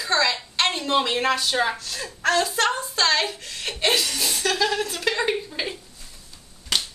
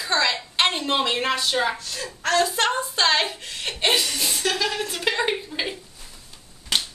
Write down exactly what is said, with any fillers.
occur at any moment, you're not sure. On the south side, it's, it's very great.